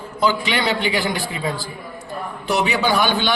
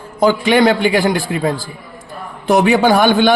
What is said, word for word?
और claim application discrepancy. तो अभी अपन हाल फिलहाल